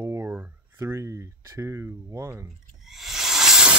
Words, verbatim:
Four, three, two, one.